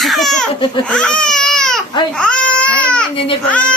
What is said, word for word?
Ay! Ay, hindi, hindi po.